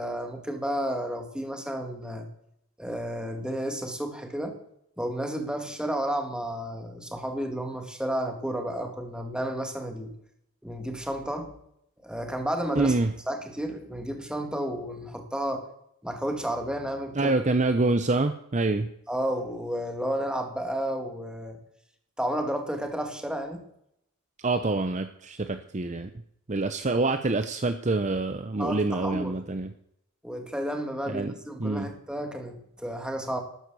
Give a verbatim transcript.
ممكن بقى لو في مثلا آه، الدنيا لسه الصبح كده، بقوم نازل بقى في الشارع وألعب مع صحابي اللي هم في الشارع كورة بقى. كنا بنعمل مثلا ال... بنجيب شنطة، آه، كان بعد المدرسة امم. ساعات كتير بنجيب شنطة ونحطها مع كاوتش عربية نعمل كده. ايوه كان اجون صح، ايوه. اه، واللي هو نلعب بقى و انت عمرك جربت كده تلعب في الشارع يعني؟ اه طبعا لعبت في الشارع كتير يعني، بالاسفلت، وقعت الاسفلت آه، اه، مؤلمة قوي عامة التحمر، يعني. وتلاقي دم بقى يعني بينزل من كل امم. حتة، كانت حاجة صعبة.